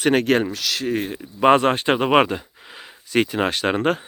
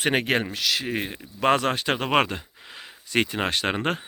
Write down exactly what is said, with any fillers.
sene gelmiş. Bazı ağaçlarda vardı. Zeytin ağaçlarında.